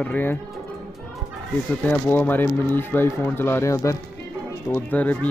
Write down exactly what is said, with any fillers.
कर रहे हैं, देख सकते हैं। वो हमारे मनीष भाई फ़ोन चला रहे हैं उधर, तो उधर भी